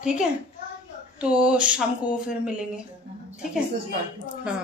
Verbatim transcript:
ठीक है, तो शाम को फिर मिलेंगे, ठीक है। हाँ।